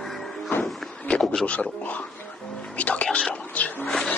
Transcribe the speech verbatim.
下克上車路御嶽社町。